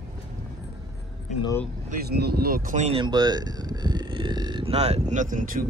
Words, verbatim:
you know, these little cleaning, but not nothing too